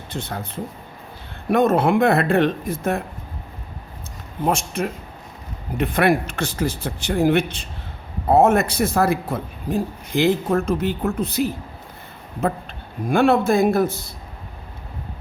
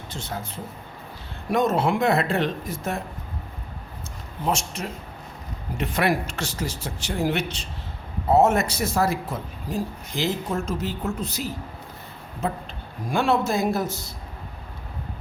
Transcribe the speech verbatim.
pictures also. Now rhombohedral is the most different crystal structure in which all axes are equal, mean A equal to B equal to C, but none of the angles